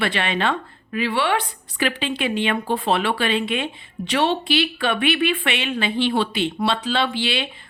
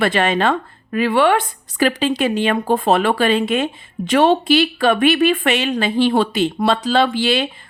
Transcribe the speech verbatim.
बजाय ना reverse scripting के नियम को फॉलो करेंगे जो कि कभी भी फेल नहीं होती। मतलब ये